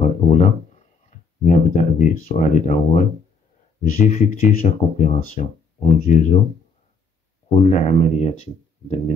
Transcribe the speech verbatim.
الأولى نبدأ بالسؤال الأول. جي فيكتي شاك أوبيراسيون، ونجيزو كل عملية.